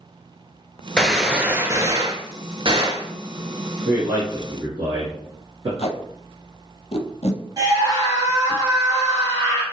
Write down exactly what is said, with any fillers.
Very likely, he replied. But